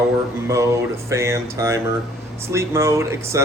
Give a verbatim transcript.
Power mode, fan timer, sleep mode, et cetera.